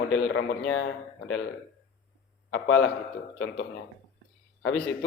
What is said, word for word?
model rambutnya, model apalah gitu contohnya. Habis itu